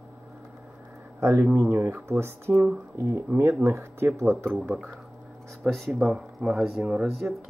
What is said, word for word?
алюминиевых пластин и медных теплотрубок. Спасибо магазину Розетки.